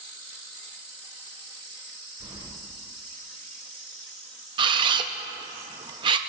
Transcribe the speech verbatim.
(no speech)